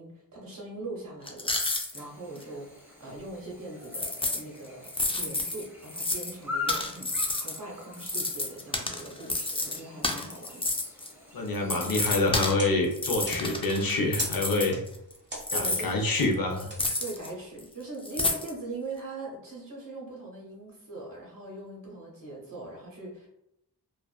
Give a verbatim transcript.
他的声音录下来了，然后我就呃用一些电子的那个元素，把它编成一个很外空世界的这样子的故事，我觉得还蛮好玩的。那你还蛮厉害的，还会作曲、编曲，还会改改曲吧？对，改曲，就是因为电子音乐它其实就是用不同的音色，然后用不同的节奏，然后去